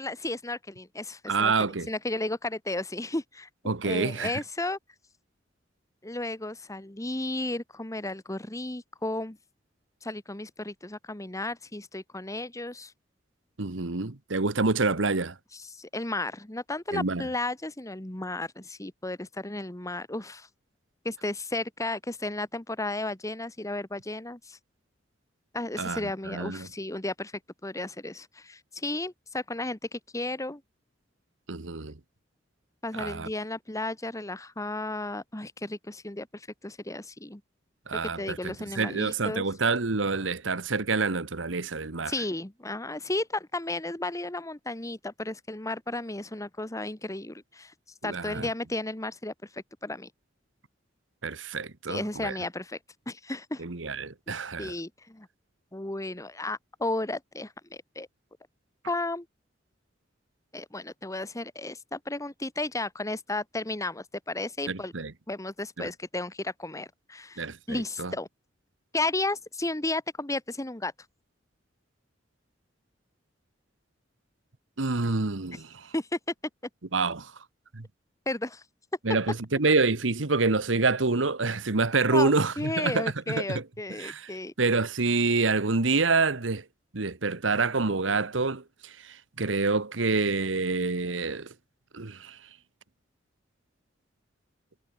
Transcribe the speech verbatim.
La- Sí, snorkeling, eso, Ah, ok. snorkeling, sino que yo le digo careteo, sí. Ok. Eh, eso, luego salir, comer algo rico, salir con mis perritos a caminar, si estoy con ellos. Ujú. ¿Te gusta mucho la playa? S- El mar, no tanto El la mar. playa, sino el mar, sí, poder estar en el mar, uf, que esté cerca, que esté en la temporada de ballenas, ir a ver ballenas. Ah, ese Ah, sería mi, uf, ah, sí, un día perfecto podría hacer eso. Sí, estar con la gente que quiero, ujú. pasar el Ah, día en la playa, relajada. Ay, qué rico, sí, un día perfecto sería así. Lo que te ah, digo, los perfecto. Ser- o sea, ¿te animalitos. gusta lo de estar cerca de la naturaleza, del mar? Sí, ajá, sí, ta- también es válido la montañita, pero es que el mar para mí es una cosa increíble. Estar todo el Ah, día metida en el mar sería perfecto para mí. Sí, perfecto. ese sería mi Bueno, día perfecto. genial. Sí, bueno, ahora déjame ver por acá. Eh, bueno, te voy a hacer esta preguntita y ya con esta terminamos, ¿te parece? Y Perfecto. volvemos después que tengo que ir a comer. Perfecto. Listo. ¿Qué harías si un día te conviertes en un gato? Mm, wow. Perdón. Me la pusiste medio difícil porque no soy gatuno, soy más perruno. Ok, ok, ok, ok. Pero si algún día des- despertara como gato, creo que